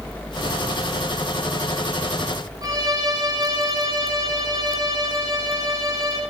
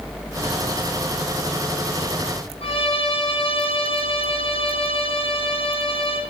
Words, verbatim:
(no speech)